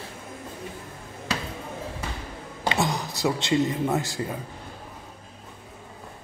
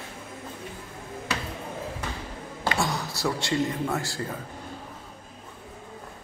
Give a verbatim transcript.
Oh, it's so chilly and nice here.